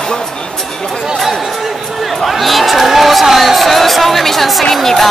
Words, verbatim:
이종호 선수 서브미션 승입니다.